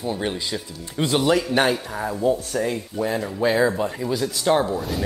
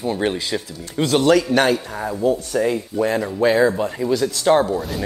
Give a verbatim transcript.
One really shifted me. It was a late night. I won't say when or where, but it was at Starboard. And